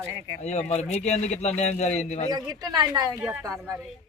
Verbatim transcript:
అయ్యో మరి మీకెందుకు ఇట్లా న్యాయం జరిగింది? గిట్ట న్యాయం చెప్తాను మరి.